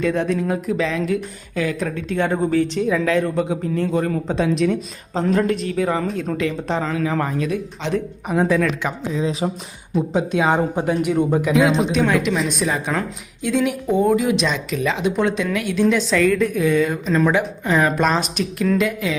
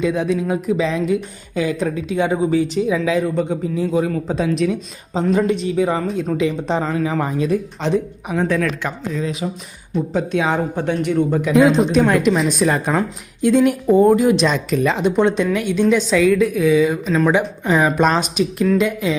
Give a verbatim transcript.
അത് നിങ്ങൾക്ക് bank credit കാർഡൊക്കെ ഉപയോഗിച്ച് രണ്ടായിരം രൂപയൊക്കെ പിന്നെയും കുറേ മുപ്പത്തഞ്ചിന് പന്ത്രണ്ട് ജി ബി റാം ഇരുന്നൂറ്റി അമ്പത്തി ആറാണ് ഞാൻ വാങ്ങിയത്. അത് അങ്ങനെ തന്നെ എടുക്കാം. ഏകദേശം മുപ്പത്തി ആറ് മുപ്പത്തഞ്ച് രൂപയ്ക്ക് തന്നെ കൃത്യമായിട്ട് മനസ്സിലാക്കണം. ഇതിന് ഓഡിയോ ജാക്കില്ല. അതുപോലെ തന്നെ ഇതിൻ്റെ സൈഡ് നമ്മുടെ പ്ലാസ്റ്റിക്കിൻ്റെ